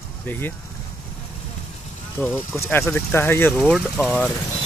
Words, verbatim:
देखिए तो कुछ ऐसा दिखता है ये रोड। और